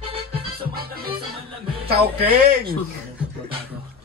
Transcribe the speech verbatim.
Chào King.